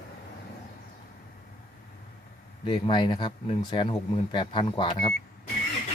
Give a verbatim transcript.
เลขใหม่นะครับหนึ่งแสนหกหมื่นแปดพันกว่านะครับ